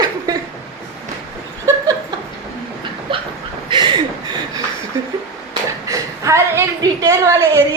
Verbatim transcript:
हर एक डिटेल वाले एरिया